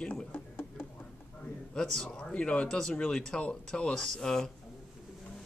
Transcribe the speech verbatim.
begin with. That's, you know, it doesn't really tell tell us uh,